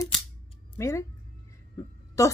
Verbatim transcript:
Miren,